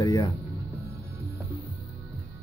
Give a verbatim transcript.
Yeah.